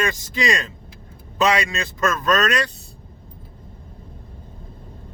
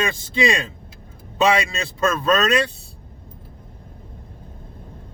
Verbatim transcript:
their skin. Biden is perverted.